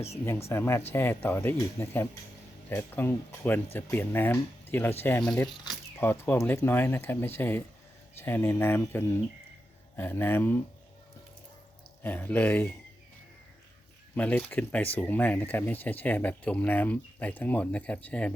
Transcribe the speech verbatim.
ยังสามารถแช่ต่อได้อีกนะครับแต่ต้องควรจะเปลี่ยนน้ำที่เราแช่เมล็ดพอท่วมเล็กน้อยนะครับไม่ใช่แช่ในน้ำจนน้ำเลยเมล็ดขึ้นไปสูงมากนะครับไม่ใช่แช่แบบจมน้ำไปทั้งหมดนะครับแช่